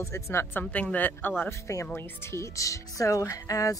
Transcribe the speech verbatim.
It's not something that a lot of families teach. So as